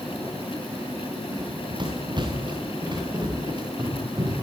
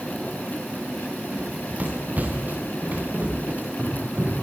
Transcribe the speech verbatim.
(no speech)